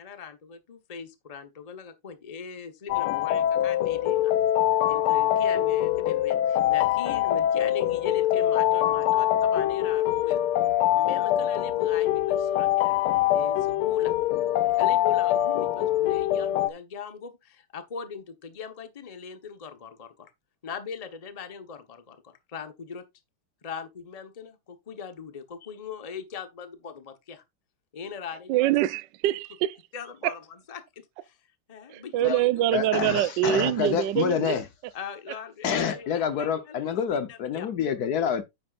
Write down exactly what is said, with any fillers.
Ana rantu ke two face kurantu ke laga kwa eh slip na mwana kaka dede nga inka kia me kede ben lakin mentiane ngi jenen ke matot matot tabane raru ke mema kala le brai bi basura ke e sukula ale dola ku bi basule jam ga jam go according to ke jam ko tine lentin gor gor gor gor na bela de ba den gor gor gor gor ran ku jurot ran ku men kana ko ku ja dude ko ku ngo e chat ba bod bod kya ene ran ya da bod bod sakit eh gor gor gor e kada mo de ah ya ga goro anango anango biya ga ya